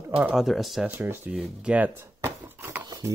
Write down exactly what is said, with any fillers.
What other accessories do you get